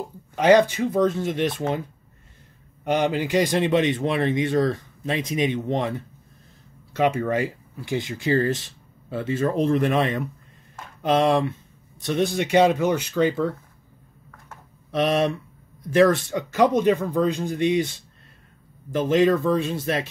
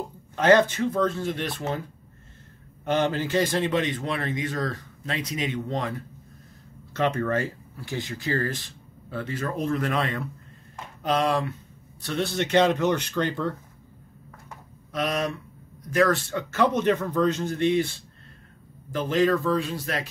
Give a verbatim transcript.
I have two versions of this one. Um, and in case anybody's wondering, these are nineteen eighty-one copyright, in case you're curious. Uh, these are older than I am. Um, so this is a Caterpillar scraper. Um, there's a couple different versions of these. The later versions that